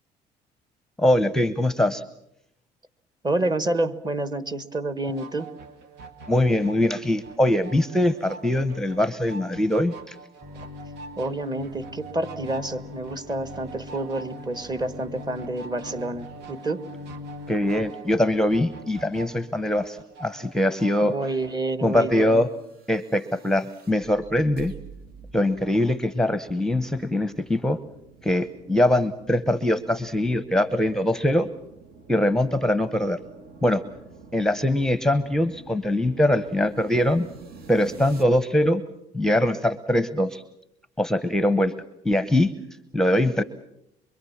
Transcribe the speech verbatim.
Hola Kevin, ¿cómo estás? Hola Gonzalo, buenas noches, ¿todo bien? ¿Y tú? Muy bien, muy bien aquí. Oye, ¿viste el partido entre el Barça y el Madrid hoy? Obviamente, qué partidazo. Me gusta bastante el fútbol y pues soy bastante fan del Barcelona. ¿Y tú? Qué bien, yo también lo vi y también soy fan del Barça, así que ha sido Muy bien, un muy bien. partido espectacular. Me sorprende lo increíble que es la resiliencia que tiene este equipo, que ya van tres partidos casi seguidos, que va perdiendo dos cero y remonta para no perder. Bueno, en la semi de Champions contra el Inter al final perdieron, pero estando dos cero llegaron a estar tres dos, o sea que le dieron vuelta. Y aquí lo de hoy